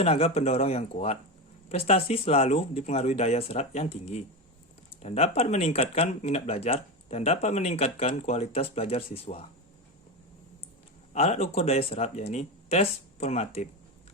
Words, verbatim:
Tenaga pendorong yang kuat. Prestasi selalu dipengaruhi daya serap yang tinggi dan dapat meningkatkan minat belajar dan dapat meningkatkan kualitas belajar siswa. Alat ukur daya serap yakni tes formatif.